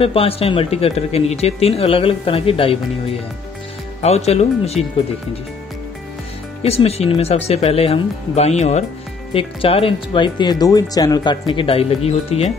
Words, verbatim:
पांच time multi cutter के नीचे तीन अलग अलग तरह की डाई बनी हुई है। आओ चलो मशीन को देखें जी। इस मशीन में सबसे पहले हम बाईं और एक चार इंच बाई दो इंच चैनल काटने की डाई लगी होती है।